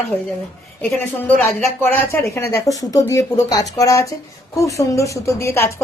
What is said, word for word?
হয়ে যাবে। এখানে সুন্দর আজরাক করা আছে, আর এখানে দেখো সুতো দিয়ে পুরো কাজ করা আছে, খুব সুন্দর সুতো দিয়ে কাজ